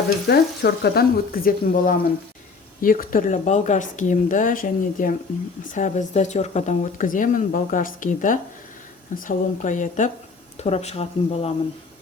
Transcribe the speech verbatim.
Бізді сёркадан өткізетін боламын. Екі түрлі болгарскийімді және де сәбізді сёркадан өткіземін. Болгарскийді соломка етіп турап шығатын боламын.